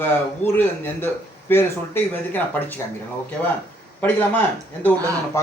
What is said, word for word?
ஊர் எந்த பேர் சொல்லிட்டு இது வந்துட்டு நான் படிச்சு காமிக்கிறேன். ஓகேவா? படிக்கலாமா? எந்த ஊர்ல இருந்து